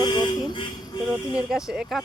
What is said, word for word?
রতিন, তো রতিনের কাছে